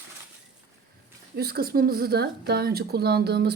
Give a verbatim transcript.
Üst kısmımızı da daha önce kullandığımız